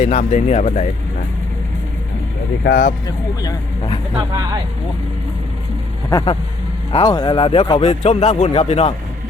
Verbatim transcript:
น้ำได้เนื้อบันไดนะสวัสดีครับไอ้คู่ไม่ยังไม่ตาพาไอ้คู่เอาเดี๋ยวเขาไปชมทางพุ่นครับพี่น้อง